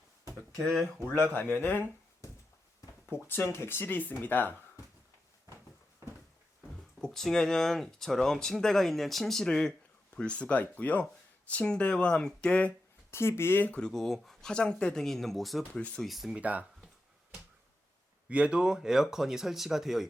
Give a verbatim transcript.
이렇게 올라가면은 복층 객실이 있습니다. 복층에는 이처럼 침대가 있는 침실을 볼 수가 있고요. 침대와 함께 티비 그리고 화장대 등이 있는 모습 볼 수 있습니다. 위에도 에어컨이 설치가 되어 있고